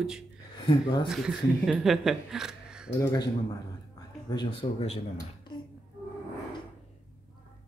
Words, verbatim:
Gosto sim. Olha o gajo de mamar, olha. Vejam só o gajo de mamar.